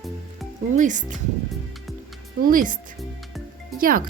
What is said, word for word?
Лист. Лист. Як